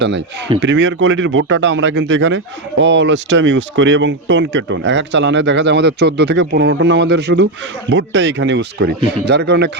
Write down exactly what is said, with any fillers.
ভুট্টা নাই। প্রিমিয়ার কোয়ালিটির ভুট্টাটা আমরা কিন্তু এখানে অলওয়েজ টাইম ইউজ করি এবং টোন কে টোন এক এক চালানে দেখা যায় আমাদের চোদ্দো থেকে পনেরো টন আমাদের শুধু ভুট্টা এখানে ইউজ করি, যার কারণে